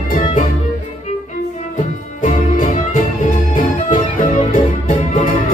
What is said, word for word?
(no speech)